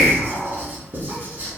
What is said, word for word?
(no speech)